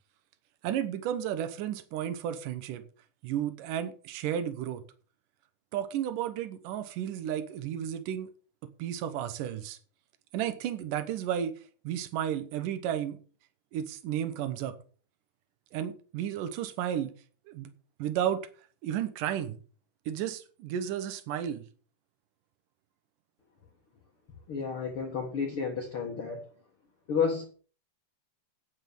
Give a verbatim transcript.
and it becomes a reference point for friendship, youth, and shared growth. Talking about it now feels like revisiting a piece of ourselves. And I think that is why we smile every time its name comes up. And we also smile without even trying. It just gives us a smile. Yeah, I can completely understand that because